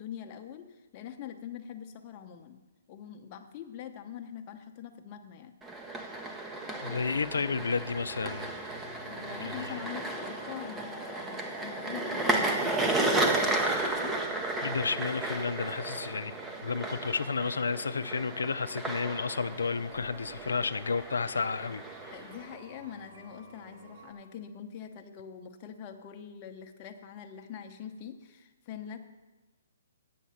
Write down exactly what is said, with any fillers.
الدنيا الاول، لان احنا الاتنين بنحب السفر عموما، وبقى في بلاد عموما احنا كمان حاطينها في دماغنا يعني. زي ايه طيب البلاد دي مثلا؟ يعني مثلا عندك فنلندا. ايه ده اشمعنى فنلندا؟ انا حاسس يعني لما كنت بشوف انا مثلا عايز اسافر فين وكده، حسيت ان هي من اصعب الدول اللي ممكن حد يسافرها عشان الجو بتاعها ساقع قوي. دي حقيقة، ما انا زي ما قلت انا عايزة اروح اماكن يكون فيها تلج ومختلفة كل الاختلاف عن اللي احنا عايشين فيه. فنلندا